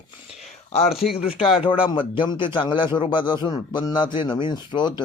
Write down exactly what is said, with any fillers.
आर्थिकदृष्ट्या आठवडा मध्यम ते चांगल्या स्वरूपात असून उत्पन्नाचे नवीन स्रोत